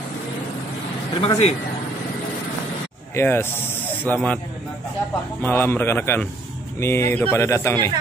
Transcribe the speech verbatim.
Terima kasih. Yes, selamat malam rekan-rekan. Ini udah pada datang nih.